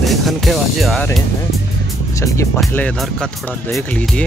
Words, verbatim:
देखन के बाजे आ रहे हैं। चल के पहले इधर का थोड़ा देख लीजिए।